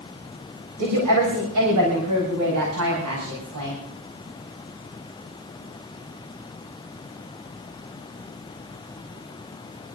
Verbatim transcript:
Did you ever see anybody improve the way that child has, she exclaimed.